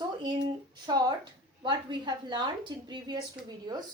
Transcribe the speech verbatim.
So in short, what we have learned in previous two videos,